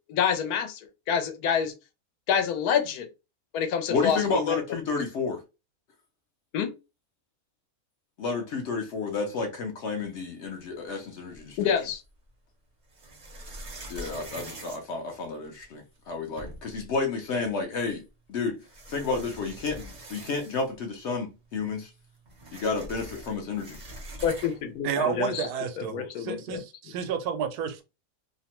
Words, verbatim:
Guy's a master. Guy's guy's guy's a legend when it comes to. What do you think about letter two thirty-four? Hmm. Letter two thirty-four. That's like him claiming the energy essence energy distinction. Yes. Yeah, I, I just found, I found I found that interesting. How he like because he's blatantly saying like, hey, dude, think about it this way: you can't you can't jump into the sun, humans. You got to benefit from its energy. Hey, I wanted to ask though, since, since, since y'all talking about church